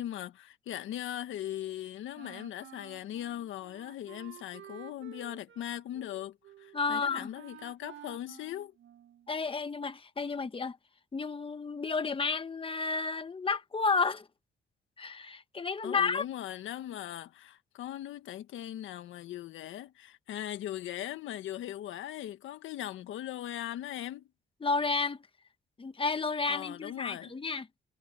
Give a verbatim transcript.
Nhưng mà gà Neo thì nếu mà em đã xài gà Neo rồi á, thì em xài của Bioderma cũng được. Tại Ờ, cái thằng đó thì cao cấp hơn xíu. ê, ê nhưng mà ê nhưng mà chị ơi, nhưng Bioderman à, đắt quá à. Cái đấy nó Ừ đắt. đúng rồi, nếu mà có núi tẩy trang nào mà vừa rẻ, à vừa rẻ mà vừa hiệu quả thì có cái dòng của L'Oreal đó em. L'Oreal. Ê, L'Oreal em Ờ chưa đúng xài rồi. thử nha.